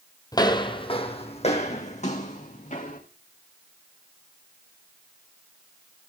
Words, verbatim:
(no speech)